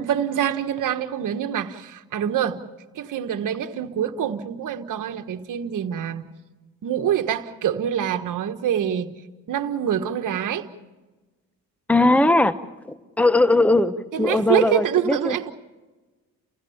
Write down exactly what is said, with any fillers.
Vân Gian hay Ngân Gian em không nhớ, nhưng mà à đúng rồi, cái phim gần đây nhất, phim cuối cùng phim cũ em coi là cái phim gì mà Ngũ gì ta, kiểu như là nói về năm người con gái À, ừ, ừ, ừ, ừ. trên Rồi, rồi, Netflix ấy, rồi, tự dưng biết, tự dưng biết. em